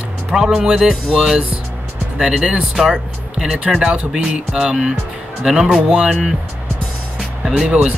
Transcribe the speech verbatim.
The problem with it was that it didn't start, and it turned out to be um, the number one, I believe it was